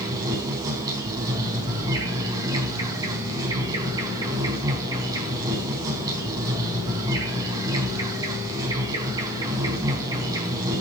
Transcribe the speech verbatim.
(no speech)